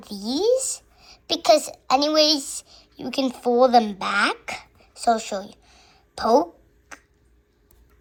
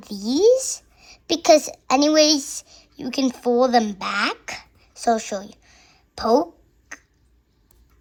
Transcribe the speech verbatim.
these because anyways, you can fold them back. So I'll show you. Poke